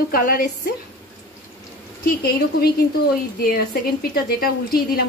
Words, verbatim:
colour এসছে ঠিক এইরকমই কিন্তু ওই সেকেন্ড পিঠটা যেটা উল্টিয়ে দিলাম